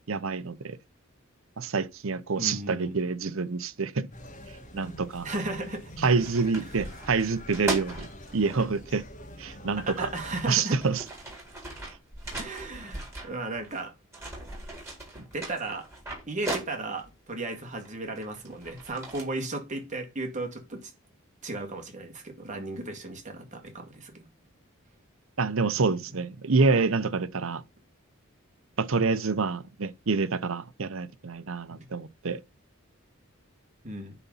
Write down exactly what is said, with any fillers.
やばいので、まあ、最近はこう知った激励自分にして、うん、なんとか這いずりで這いずって出るように家を出てなんとか走ってます。まあなんか出たら家出たらとりあえず始められますもんね。散歩も一緒って言って言うとちょっとち違うかもしれないですけど、ランニングと一緒にしたらダメかもですけど。あ、でもそうですね。家なんとか出たら、まあ、とりあえずまあね、家出たからやらないといけないななんて思って、うん。